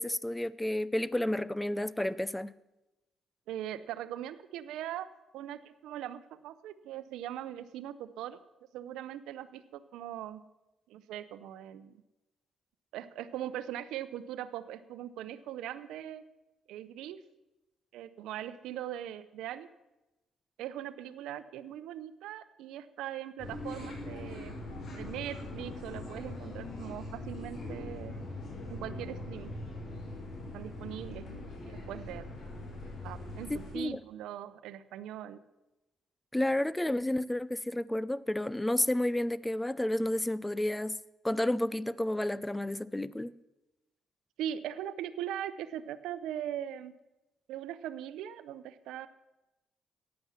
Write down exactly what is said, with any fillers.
estudio, ¿qué película me recomiendas para empezar? Eh, te recomiendo que veas una que es como la más famosa, que se llama Mi vecino Totoro, que seguramente lo has visto como, no sé, como en... Es, es como un personaje de cultura pop, es como un conejo grande, eh, gris, eh, como al estilo de, de anime. Es una película que es muy bonita y está en plataformas de, de Netflix o la puedes encontrar como fácilmente en cualquier streaming. Están disponibles, las puedes ver ah, en Sí, sí, subtítulos, en español. claro, ahora que lo mencionas creo que sí recuerdo, pero no sé muy bien de qué va. Tal vez no sé si me podrías contar un poquito cómo va la trama de esa película. Sí, es una película que se trata de, de una familia donde está